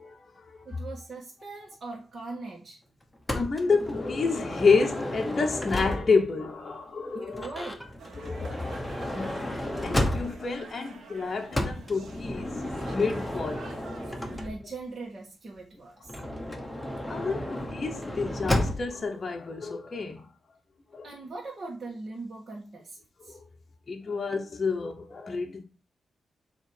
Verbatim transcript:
It was suspense or carnage. Aman the cookies hazed at the snack table. You're right. And you fell and grabbed the cookies mid fall. Legendary rescue it was. Aman cookies disaster survivors, okay? And what about the limbo contests? It was uh, pretty